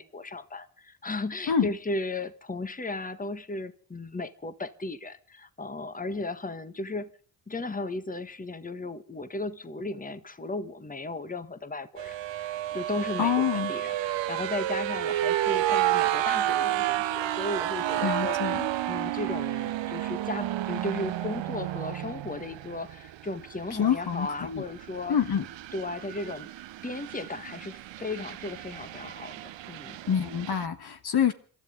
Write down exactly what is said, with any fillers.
美国上班，就嗯。是同事啊都是嗯美国本地人，呃，而且很就是真的很有意思的事情，就是我这个组里面除了我没有任何的外国人，就都是美国本地哦，人。然后再加上我还是在美国大学里面工作，所以我会觉得说，了解。嗯，这种就是家嗯，就是工作和生活的一个这种平衡平也好啊，或衡可以。者说，嗯嗯。对，它这种边界感还是非常做的非常非常好的。嗯。明白，所以